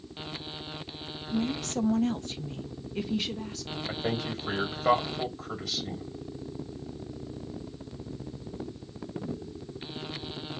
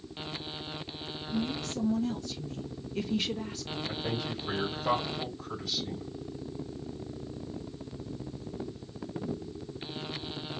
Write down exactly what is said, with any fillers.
Maybe someone else, you mean, if he should ask you. I thank you for your thoughtful courtesy.